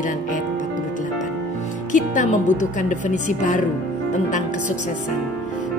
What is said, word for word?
ayat empat puluh delapan. Kita membutuhkan definisi baru tentang kesuksesan.